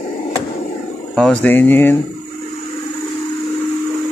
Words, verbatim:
How's the engine?